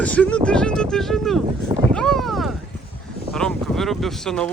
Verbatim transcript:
Дожину, дожину, дожину. Давай! Ромка виробив все на